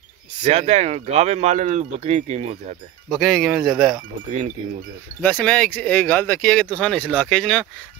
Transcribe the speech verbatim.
ज्यादा है गावे माल बकरी की कीमत ज्यादा है बकरी की कीमत ज्यादा है बकरी की कीमत ज्यादा। वैसे मैं एक एक गल तकी है कि तुसां इस इलाके च ना